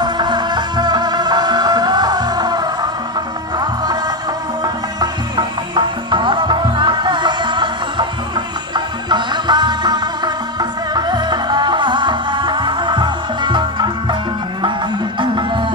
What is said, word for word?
(no speech)